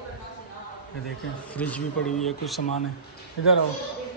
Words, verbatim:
ये देखें फ्रिज भी पड़ी हुई है, कुछ सामान है। इधर आओ।